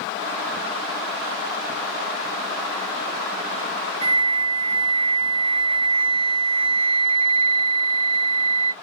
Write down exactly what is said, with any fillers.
(no speech)